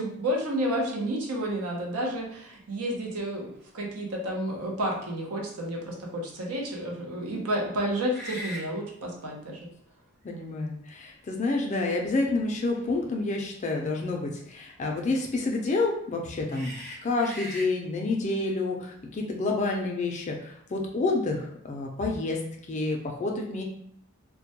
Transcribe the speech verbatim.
Больше мне вообще ничего не надо, даже ездить э, в какие-то там э, парки не хочется, мне просто хочется лечь э, и по- полежать в тишине, а лучше поспать даже. Понимаю. Ты знаешь, да, и обязательным еще пунктом, я считаю, должно быть, а, вот есть список дел вообще там каждый день, на неделю, какие-то глобальные вещи. Вот отдых, а, поездки, походы в